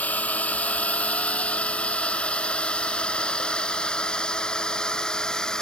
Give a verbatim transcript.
(no speech)